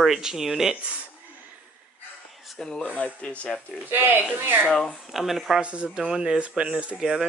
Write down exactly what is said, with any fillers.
storage units. It's gonna look like this after it's done. Hey, come here. So I'm in the process of doing this, putting this together.